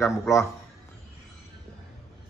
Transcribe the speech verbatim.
một loa.